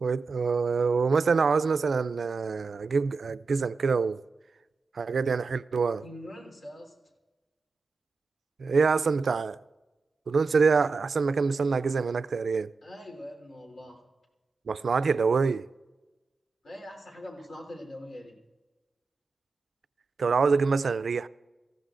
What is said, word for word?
و- و- ومثلا عاوز مثلا آه، اجيب جزم كده وحاجات يعني حلوه. الفلونسا يا اسطى. هي اصلا بتاع فرنسا دي احسن مكان بيصنع جزم هناك تقريبا. ايوه يا ابني والله. مصنوعات يدويه. ما هي احسن حاجه المصنوعات اليدويه دي. طب لو عاوز اجيب مثلا ريح